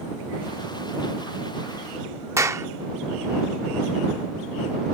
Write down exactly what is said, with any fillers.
(no speech)